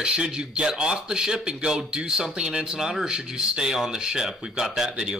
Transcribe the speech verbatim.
Should you get off the ship and go do something in Ensenada, or should you stay on the ship? We've got that video